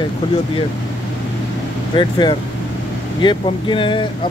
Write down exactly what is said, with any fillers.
खुली होती है ट्रेड फेयर। ये पम्पकिन है। अब